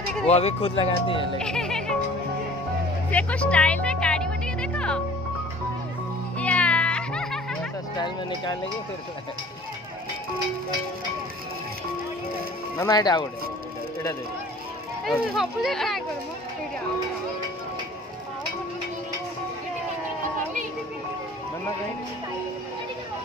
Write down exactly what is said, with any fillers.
वो अभी खुद लगाती है लेकिन से को स्टाइल में गाड़ी बटी देखो या ऐसा स्टाइल में निकाल लेगी फिर मामा एटा आउट एटा दे ए सब जे ट्राई करबो एटा मामा कहीं